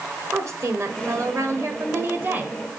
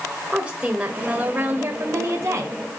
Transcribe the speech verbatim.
I've steamed that Camelo round here for many a day.